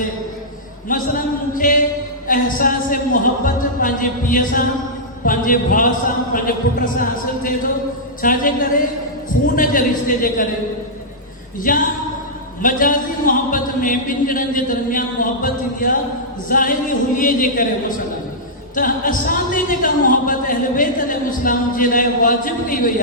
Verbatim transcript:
मसलन मूंखे एहसास मोहब्बत पंहिंजे पीउ सां, पंहिंजे भाउ सां, पंहिंजे पुट सां हासिल थिए थो, छाजे करे? खून जे रिश्ते जे करे। या मजाज़ी मोहब्बत में ॿिनि ॼणनि जे दरमियान मोहब्बत थींदी आहे ज़ाहिरी हुलीअ जे करे। मसलन त असांजी जेका मोहब्बत अहल बैत अलैहिस्सलाम जे लाइ वाजिबु कई वई आहे